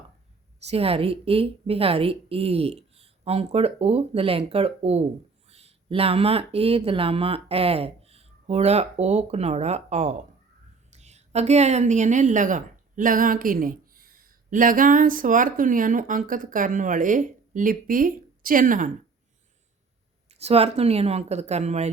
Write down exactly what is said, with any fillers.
ਸਿਹਾਰੀ ਈ ਬਿਹਾਰੀ ਈ, ਔਂਕੜ ਊ ਦਲੈਂਕੜ ਊ, ਲਾਮਾ ਈ ਦਲਾਮਾ ਐ, ਹੋੜਾ ਓ ਕਨੌੜਾ ਔ। ਅੱਗੇ ਆ ਜਾਂਦੀਆਂ ਨੇ ਲਗਾਂ। ਲਗਾਂ ਕੀ ਨੇ? ਲਗਾਂ ਸਵਰ ਧੁਨੀਆਂ ਨੂੰ ਅੰਕਿਤ ਕਰਨ ਵਾਲੇ ਲਿਪੀ ਚਿੰਨ੍ਹ ਹਨ। ਸਵਰ ਧੁਨੀਆਂ ਨੂੰ ਅੰਕਿਤ ਕਰਨ ਵਾਲੇ